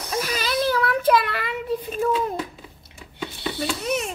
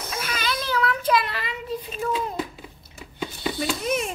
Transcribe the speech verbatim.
الحقيني يا مامتي انا عندي فلوس. من ايه؟